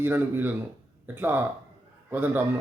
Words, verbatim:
ఈయనను వీళ్ళను ఎట్లా కోదండరామ్